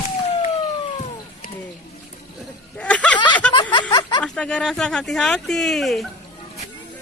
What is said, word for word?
Astaga, rasa hati-hati.